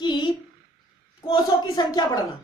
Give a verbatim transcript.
कि कोषों की संख्या बढ़ना,